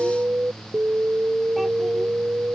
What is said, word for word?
(no speech)